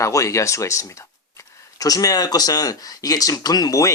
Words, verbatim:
라고 얘기할 수가 있습니다. 조심해야 할 것은 이게 지금 분모에